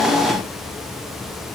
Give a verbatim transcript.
(no speech)